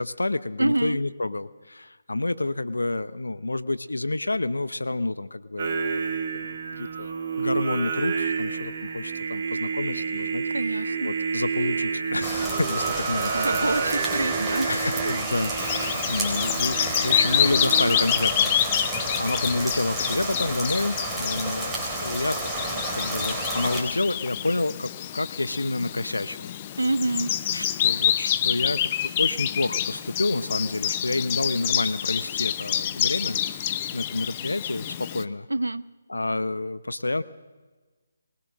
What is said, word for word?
отстали, как бы никто ее не Мгм. трогал. А мы этого как бы, ну, может быть, и замечали, но все равно там как бы какие-то гормоны прут, потому что вот хочется там познакомиться, там узнать, вот, Конечно. заполучить знания там. Да. М, в общем, даже представить не могу, как она летела с самолетом, но она улетела, и я понял, как, как я сильно накосячил. Мгм. Вот, что я очень плохо поступил, на самом деле, что я ей не дал нормально провести это время на этом мероприятии спокойно, Мгм. а постоянно